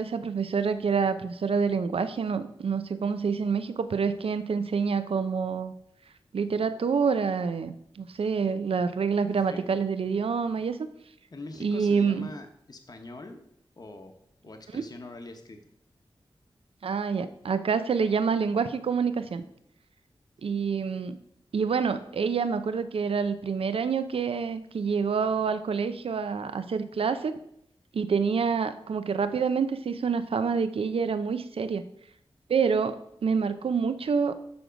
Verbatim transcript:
Esa profesora que era profesora de lenguaje, no, no sé cómo se dice en México, pero es quien te enseña como literatura, eh, no sé, las reglas gramaticales del idioma y eso. ¿En México se Y, le llama español o, o ¿Mm? expresión oral y escrita? Ah, ya, acá se le llama lenguaje y comunicación. Y, y bueno, ella me acuerdo que era el primer año que, que llegó al colegio a, a hacer clases y tenía como que rápidamente se hizo una fama de que ella era muy seria, pero me marcó mucho